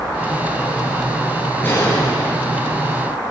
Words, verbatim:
(no speech)